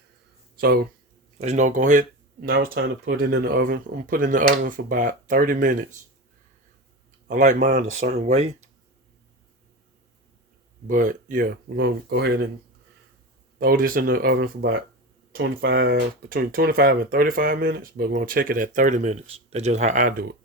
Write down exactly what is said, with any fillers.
So, as you know, go ahead. Now it's time to put it in the oven. I'm going to put it in the oven for about thirty minutes. I like mine a certain way. But, yeah, we're going to go ahead and throw this in the oven for about twenty-five, between twenty-five and thirty-five minutes. But we're going to check it at thirty minutes. That's just how I do it.